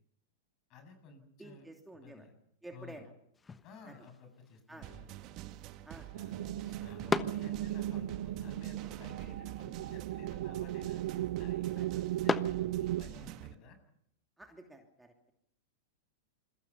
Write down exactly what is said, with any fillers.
అదే కొంచెం టీచ్ చేస్తూ ఇబ్బంది. ఉండేవారు. అవును. ఎప్పుడైనా. ఆ! అది. అప్పుడప్పుడు చేస్తూ ఆ! ఉంటాను. ఆ! కాకపోతే అంటే నాకు అంత కుదరలేదు. అంటే కుదరలేదు అవ్వలేదు. అది నాకు తెలిసి టెన్త్ వయసుంటది కదా! ఆ! అది కరెక్ట్. కరెక్టే.